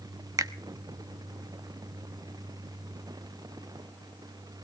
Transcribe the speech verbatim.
(no speech)